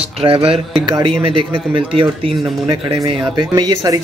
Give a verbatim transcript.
Driver, एक गाड़ी हमें देखने को मिलती है और तीन नमूने खड़े हुए हैं यहाँ पे। हमें ये सारी